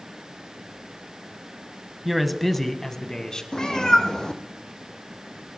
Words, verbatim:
You're as busy as the day is short.